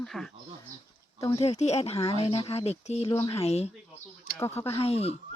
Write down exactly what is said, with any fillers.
ค่ะตรงที่แอดหาเลยนะคะเด็กที่ล้วงไหก็เขาก็ให้